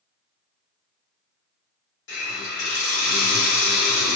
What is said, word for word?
(no speech)